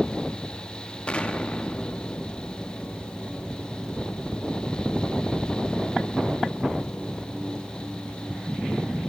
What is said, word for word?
(no speech)